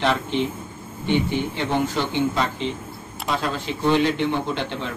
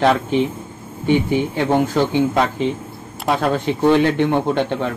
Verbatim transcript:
Turkey, তিতি এবং শৌখিন পাখি, পাশাপাশি কোয়েলের ডিমও ফোটাতে পারবে।